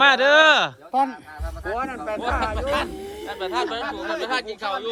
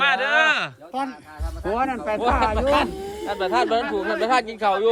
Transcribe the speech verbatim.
มาเด้อท่านตัวนั้นไปท่าอยู่ท่านประธานเดินถูกท่านประธานกินข้าวอยู่